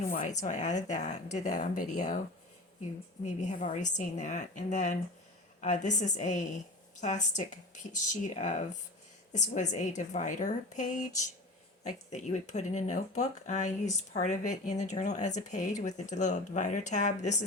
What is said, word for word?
white, so I added that, did that on video. You maybe have already seen that. And then uh, this is a plastic sheet of, this was a divider page, like that you would put in a notebook. I used part of it in the journal as a page with the little divider tab. This is